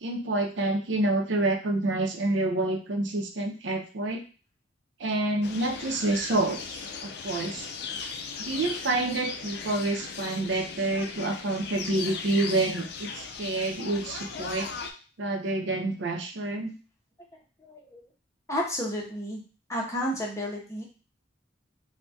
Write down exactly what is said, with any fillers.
important, you know, to recognize and reward consistent effort and not just results, of course. Do you find that people respond better to accountability when it's paired with support rather than pressure? Absolutely. Accountability